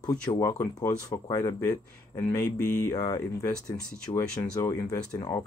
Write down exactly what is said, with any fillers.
put your work on pause for quite a bit and maybe uh, invest in situations or invest in options